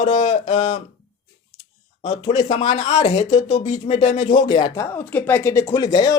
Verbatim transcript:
और थोड़े सामान आ रहे थे तो बीच में डैमेज हो गया था, उसके पैकेट खुल गए और